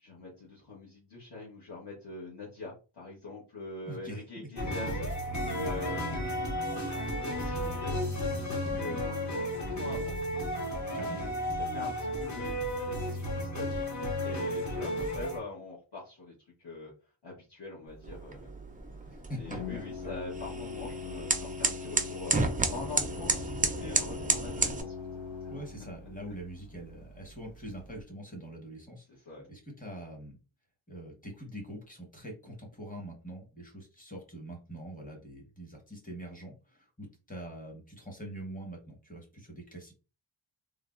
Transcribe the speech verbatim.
Je vais remettre deux trois musiques de Shy'm ou je vais remettre, heu, Nadia, par exemple, heu, OK. Enrique Iglesias, heu après, bah, on repart sur des trucs, heu, habituels, on va dire, heu et oui, oui, ça par moment, je me un petit retour, heu, en enfance et un retour en adolescence. Ouais, c'est ça. Là où la musique, elle, heu, a souvent le plus d'impact, justement, c'est dans l'adolescence. C'est ça, ouais. Est-ce que tu as, mmh, heu, tu écoutes des groupes qui sont très contemporains maintenant, des choses qui sortent maintenant, voilà, des des artistes émergents ou tu as tu te renseignes moins maintenant, tu restes plus sur des classiques?